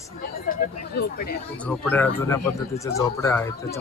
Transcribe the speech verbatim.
झोपड्या जुन्या पद्धतीच्या झोपड्या आहेत त्याच्या